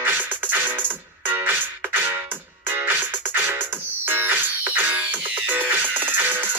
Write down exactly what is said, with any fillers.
(no speech)